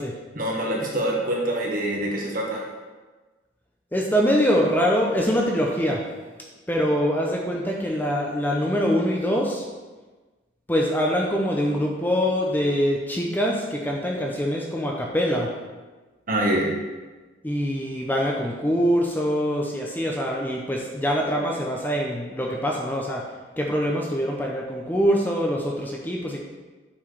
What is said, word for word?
No, no la he visto. A ver, cuéntame de, de qué se trata. Está medio raro, es una trilogía, pero haz de cuenta que la, la número uno y dos, pues hablan como de un grupo de chicas que cantan canciones como a capela. Ah, yeah. Y van a concursos y así, o sea, y pues ya la trama se basa en lo que pasa, ¿no? O sea, qué problemas tuvieron para ir al concurso, los otros equipos y